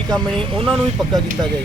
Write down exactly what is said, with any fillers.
ਕੰਮ ਨੇ ਉਹਨਾਂ ਨੂੰ ਵੀ ਪੱਕਾ ਕੀਤਾ ਜਾਏ।